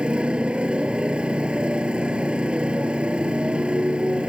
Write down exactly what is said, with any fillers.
(no speech)